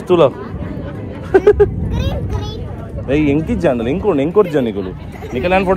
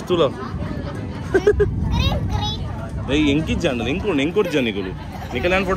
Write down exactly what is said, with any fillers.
तुला भाई इंकी जान इंको इंको जाने को निकल फोटो